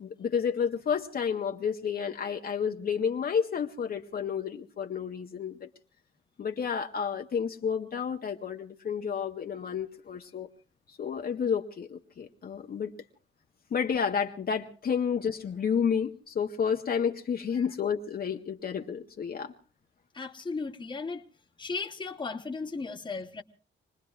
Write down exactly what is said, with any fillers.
B- because it was the first time, obviously, and i i was blaming myself for it for no re- for no reason. But but yeah, uh, things worked out. I got a different job in a month or so, so it was okay. Okay, uh, but but yeah, that that thing just blew me. So first time experience was very terrible. So yeah. Absolutely. And it shakes your confidence in yourself, right?